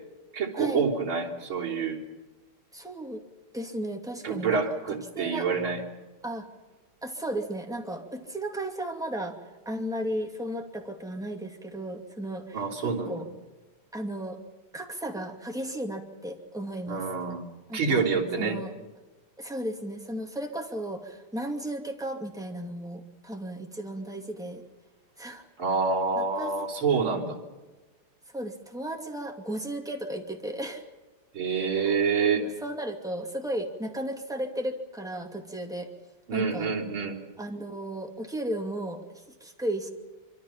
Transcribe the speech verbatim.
結構多くない、はい、そういう。そうですね、確かに。ブラックって言われない。あ、あ、そうですね。なんか、うちの会社はまだあんまりそう思ったことはないですけど、その、あ、そうなの。結構、あの、格差が激しいなって思います。ああ、企業になんか、よってね。その、そうですね、その、それこそ、何重受けかみたいなのも多分一番大事で、ああ、私、そうなんだ。そうです、友達がごじゅう受けとか言ってて、もうへそうなると、すごい中抜きされてるから、途中で。うんうなんか、んうん。あの、お給料もひ低いし、